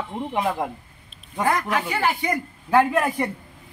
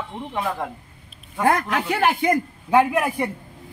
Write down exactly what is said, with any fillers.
পুরুক আমরা গাড়ি হ্যাঁ আসেন আসেন গাড়ি বের আসেন